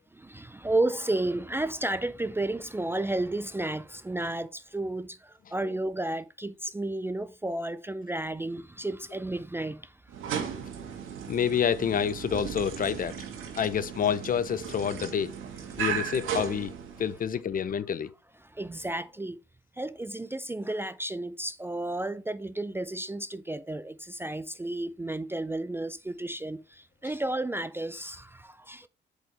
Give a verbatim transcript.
Oh, same. I have started preparing small healthy snacks, nuts, fruits, or yogurt keeps me, you know, fall from riding chips at midnight. Maybe I think I should also try that. I guess small choices throughout the day really shape how we feel physically and mentally. Exactly. Health isn't a single action, it's all the little decisions together exercise, sleep, mental wellness, nutrition, and it all matters.